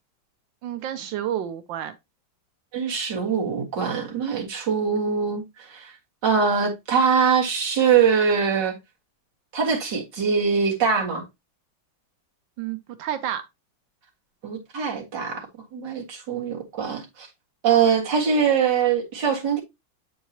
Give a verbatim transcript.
嗯，跟食物无关。跟食物无关，外出，呃，它是它的体积大吗？嗯，不太大。不太大，和外出有关。呃，它是需要充电，